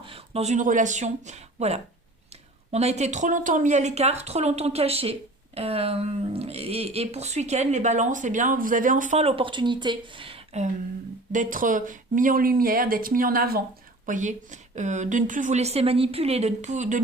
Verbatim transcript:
dans une relation. Voilà. On a été trop longtemps mis à l'écart, trop longtemps cachés. Euh, et, et pour ce week-end, les balances, eh bien, vous avez enfin l'opportunité euh, d'être mis en lumière, d'être mis en avant. Voyez, euh, de ne plus vous laisser manipuler, de ne, de